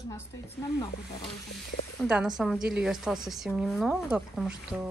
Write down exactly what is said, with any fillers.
Она стоит намного дороже. Да, на самом деле ее осталось совсем немного, потому что